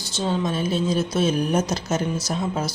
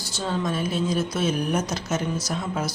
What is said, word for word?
ಇಷ್ಟು ನಾನು ಮನೆಯಲ್ಲಿ ಹೆಂಗಿರುತ್ತೋ ಎಲ್ಲ ತರಕಾರಿನೂ ಸಹ ಬಳಸ್ತೀನಿ.